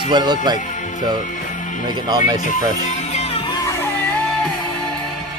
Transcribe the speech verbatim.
This is what it looked like, so make it all nice and fresh.